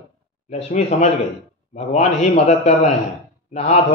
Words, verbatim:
लक्ष्मी समझ गई भगवान ही मदद कर रहे हैं। नहा धो